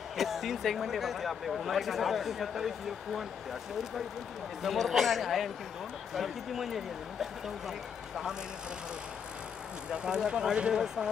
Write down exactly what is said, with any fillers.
हे तीन सेगमेंट आहे बघा आपले उन्हाळ्याचे सत्तावीस एकूण समोर पण आहे आणखी दोन किती महिने सहा महिने